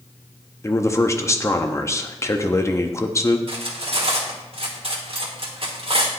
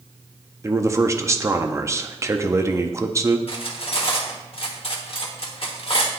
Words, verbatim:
They were the first astronomers calculating eclipses